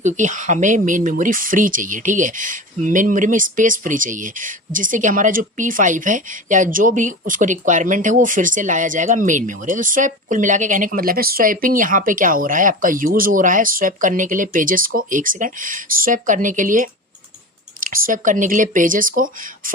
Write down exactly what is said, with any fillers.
क्योंकि हमें main memory free चाहिए, ठीक है, मेन मेमोरी में स्पेस फ्री चाहिए, जिससे कि हमारा जो पी फाइव है या जो भी उसको रिक्वायरमेंट है वो फिर से लाया जाएगा मेन मेमोरी। तो स्वैप कुल मिला के कहने का मतलब है स्वैपिंग यहाँ पे क्या हो रहा है, आपका यूज़ हो रहा है स्वैप करने के लिए पेजेस को, एक सेकेंड, स्वैप करने के लिए स्वैप करने के लिए पेजेस को